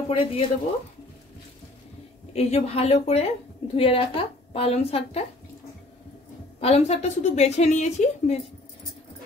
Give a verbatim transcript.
উপরে দিয়ে দেব এই যে ভালো করে ধুয়ে রাখা পালং শাকটা। পালং শাকটা শুধু বেছে নিয়েছি,